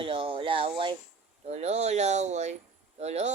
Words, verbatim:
Laway, laway,